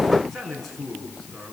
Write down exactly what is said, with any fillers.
Talent fools are